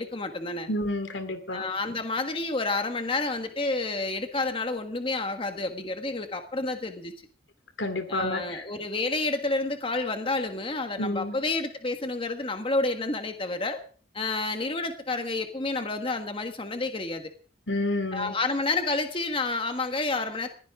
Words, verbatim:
எடுக்க மாட்டோம் தானே! ம். கண்டிப்பா. அ அந்த மாதிரி ஒரு அரை மணி நேரம் வந்துட்டு எடுக்காதனால ஒண்ணுமே ஆகாது அப்படிங்கிறது எங்களுக்கு அப்புறம் தான் தெரிஞ்சுச்சு. ஆ கண்டிப்பாங்க. ஒரு வேலை இடத்திலிருந்து கால் வந்தாலுமே, அத நம்ப ம். அப்பவே எடுத்து பேசணுங்கிறது நம்பளோட எண்ணம் தானே தவிர, அ நிறுவனத்துக்காரங்க எப்பவுமே நம்மள வந்து அந்த மாரி சொன்னதே கிடையாது. அ ம். அரை மணி நேரம் கழிச்சு நான் ஆமாங்க அரை மணி நேரம்